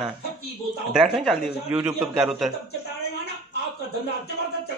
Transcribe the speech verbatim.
Direct नहीं चलती YouTube तो बगैर उतर।